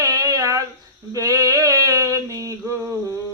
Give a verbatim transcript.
আসবে নি গো।